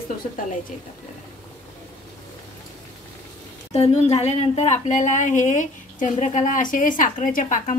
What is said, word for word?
थोडंसं तळायचे आहेत आपल्याला. तळून झाल्यानंतर आपल्याला हे चंद्रकला असे साखरेच्या पाकामध्ये